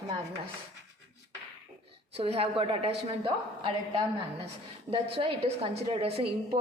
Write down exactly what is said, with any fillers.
Magnus. So we have got attachment of adductor magnus. That's why it is considered as an important